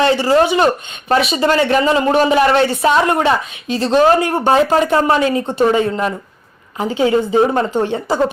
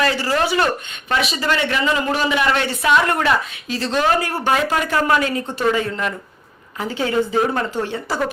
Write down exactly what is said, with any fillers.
ఐదు రోజులు పరిశుద్ధమైన గ్రంథంలో మూడు వందల అరవై ఐదు సార్లు కూడా ఇదిగో నీవు భయపడకమ్మా, నేను నీకు తోడై ఉన్నాను. అందుకే ఈరోజు దేవుడు మనతో ఎంత గొప్ప